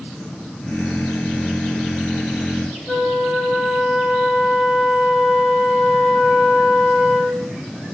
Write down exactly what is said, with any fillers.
(no speech)